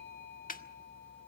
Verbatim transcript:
(no speech)